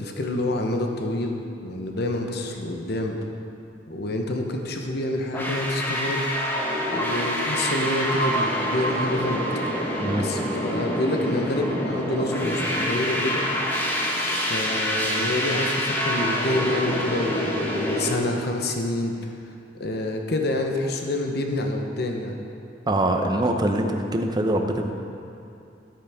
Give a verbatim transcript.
التفكير اللي هو على المدى الطويل، وإن دايما باصص لقدام، وأنت ممكن تشوفه بيعمل حاجة تحس إن هو كده بيعمل حاجة غلط، بس بيقول لك إن المدرب عنده نظرة مستقبلية كده، فهو بيعرف يفكر لقدام سنة خمس سنين كده يعني، تحسه دايما بيبني على قدام يعني. اه النقطة اللي انت بتتكلم فيها دي ربنا